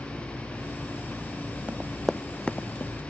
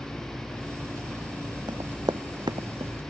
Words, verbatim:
(no speech)